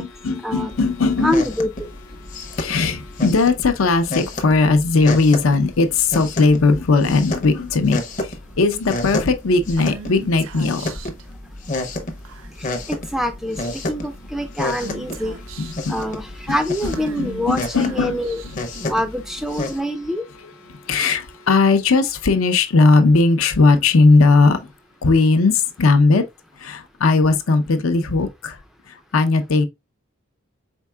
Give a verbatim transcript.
Uh, Count Booty. That's a classic for a z- reason. It's so flavorful and quick to make. It's the perfect weeknight weeknight meal. Exactly. Speaking of quick and easy, uh, have you been watching any uh, good shows lately? I just finished the binge watching the Queen's Gambit. I was completely hooked. Anya Take